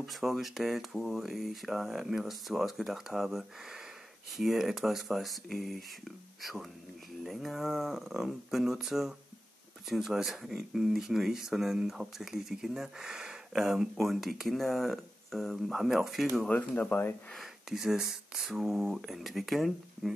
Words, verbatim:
vorgestellt, wo ich äh, mir was zu ausgedacht habe. Hier etwas, was ich schon länger äh, benutze, beziehungsweise nicht nur ich, sondern hauptsächlich die Kinder. Ähm, und die Kinder ähm, haben mir auch viel geholfen dabei, dieses zu entwickeln.